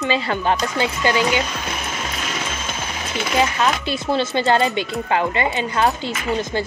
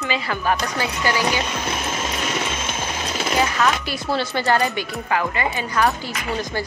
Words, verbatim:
में हम वापस मिक्स करेंगे। ठीक है, हाफ टी स्पून इसमें जा रहा है baking powder and half tea spoon इसमें